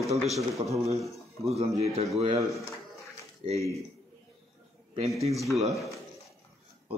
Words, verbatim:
লোকালদের সাথে কথা বলে বুঝলাম যে এটা গোয়ার এই পেন্টিংসগুলা